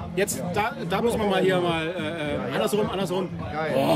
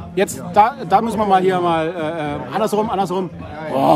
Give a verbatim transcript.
Jetzt, da, da müssen wir mal hier mal äh, andersrum, andersrum. Oh.